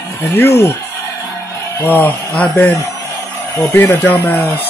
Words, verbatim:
And you, well, I've been, well, being a dumbass